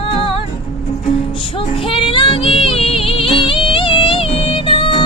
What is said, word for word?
সুখের লাগি